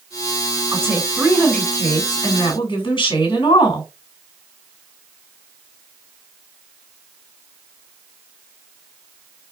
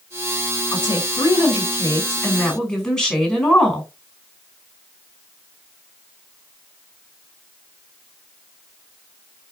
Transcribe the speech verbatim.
I'll take three hundredths and that will give them shade and all.